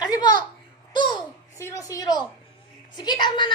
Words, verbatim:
Kasi po, two zero zero. Sige, tama na.